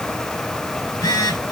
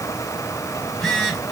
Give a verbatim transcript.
(no speech)